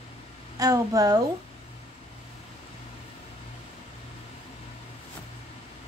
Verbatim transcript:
elbow,